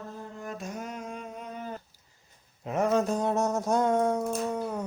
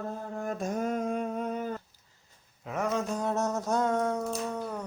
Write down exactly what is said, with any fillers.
Radha Radha Radha Radha.